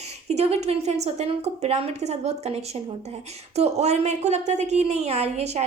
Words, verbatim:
कि जो भी ट्विन फ्लेम्स होते हैं उनको पिरामिड के साथ बहुत कनेक्शन होता है। तो और मेरे को लगता था कि नहीं यार ये शायद